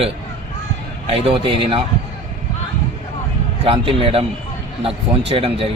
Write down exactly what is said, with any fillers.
ఐదవ తేదీన క్రాంతి మేడం నాకు ఫోన్ చేయడం జరిగింది.